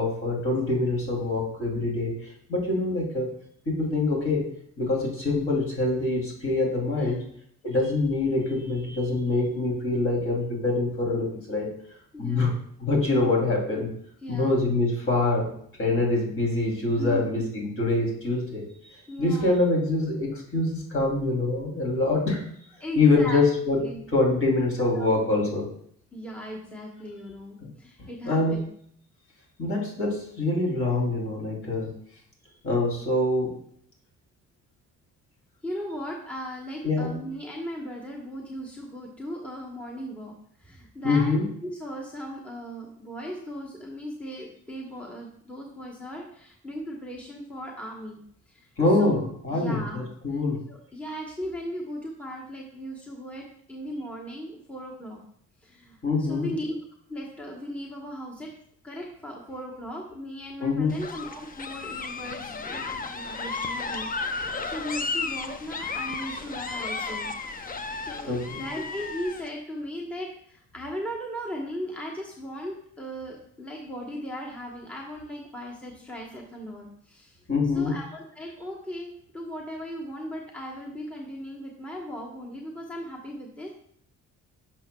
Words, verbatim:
of uh, twenty minutes of walk every day. But you know, like uh, people think, okay, because it's simple, it's healthy, it's clear the mind, it doesn't need equipment, it doesn't make me feel like I'm preparing for Olympics, right? Yeah. But you know what happened? Yeah. Bro, gym is far, trainer is busy, shoes are missing, today is Tuesday. These Yeah. kind of excuses, excuses come, you know, a lot, even just for Exactly. twenty minutes of walk also. Yeah, exactly, you know. It happened. And that's that's really long, you know, like uh, uh, so You know what? Uh, like uh, yeah. me and my brother both used to go to a morning walk. Then Mm-hmm. we saw some uh, boys. Those uh, means they they bo- uh, those boys are doing preparation for army. So Oh, army, yeah, that's cool. so yeah. Actually, when we go to park, like we used to go at in the morning four o'clock. So we Mm-hmm. leave left uh, we leave our house at correct fo- four o'clock. Me and my brother and Mm-hmm. some of more members of my mother's mother. So we used to walk now and we used to run also. So Okay. that day he said to me that I will not do now running. I just want uh, like body they are having. I want like biceps, triceps and all. So I Mm-hmm. was like, okay, do whatever you want, but I will be continuing with my walk only because I'm happy with this.